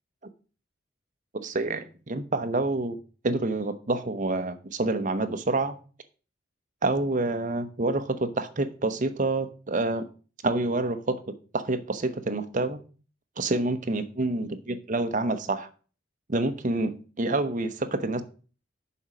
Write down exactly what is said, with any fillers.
بُص، ي ينفع لو قدروا يوضّحوا مصادر المعلومات بسرعة أو يورّوا خطوة تحقيق بسيطة آآ أو يورّوا خطوة تحقيق بسيطة المحتوى، قصير ممكن يكون دقيق لو اتعمل صح، ده ممكن يقوي ثقة الناس